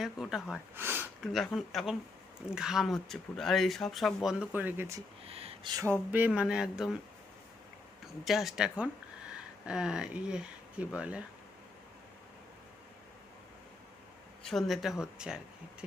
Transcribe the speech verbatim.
ওটা হয়, কিন্তু এখন এখন ঘাম হচ্ছে পুরো। আর এই সব সব বন্ধ করে রেখেছি সবে, মানে একদম জাস্ট এখন ইয়ে কি বলে সন্ধ্যেটা হচ্ছে আর কি। ঠিক